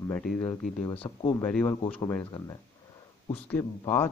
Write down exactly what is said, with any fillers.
Material की labour, सबको variable cost को मैनेज करना है। उसके बाद